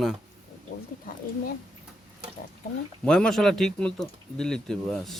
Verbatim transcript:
না ময় মশলা ঠিক মতো দিলেই তো বাস।